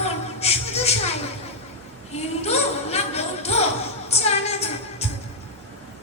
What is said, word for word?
শুধু সাই হিন্দু না বৌদ্ধ জানা যুদ্ধ